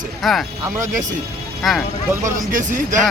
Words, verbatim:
হ্যাঁ আমরা গেছি, হ্যাঁ দশ বারো জন গেছি।